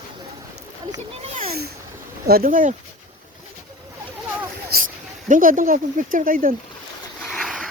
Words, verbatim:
Alisin nyo na yan. Ah, doon kayo. Doon ka, doon ka. Picture kayo doon.